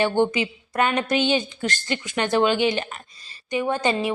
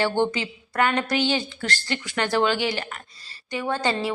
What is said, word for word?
गोपी प्राणप्रिय श्रीकृष्णाजवळ गेल्या तेव्हा त्यांनी